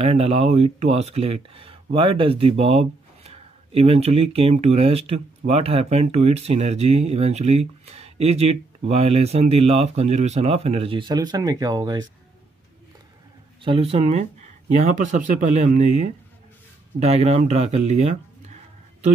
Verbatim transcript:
and allow it to oscillate. Why does the bob eventually came to rest? What happened to its energy eventually? Is it violation the law of conservation of energy? Solution में क्या होगा? इस solution में यहाँ पर सबसे पहले हमने ये डायग्राम ड्रा कर लिया।